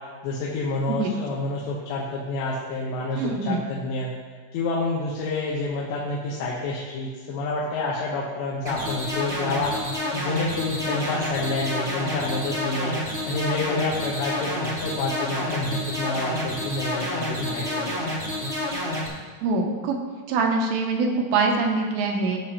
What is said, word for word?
जसं की मनोस नक्कीच. अ, मनसोपचार तज्ञ असतील, हं, मानसोपचार हं. तज्ञ किंवा मग दुसरे जे म्हणतात ना, की सायकियाट्रिस्ट मला वाटतंय अशा डॉक्टरांचा आपण उपयोग घ्यावा. जेणेकरून त्यांच्या सल्ल्याने, त्यांच्या मदतीने आणि वेगवेगळ्या प्रकारचे पक्षपातून आपण नक्कीच मला वाटतंय, की मनोरोगच्यासाठी माहिती घेऊ शकतो. हो, खूप छान असे म्हणजे उपाय सांगितले आहे.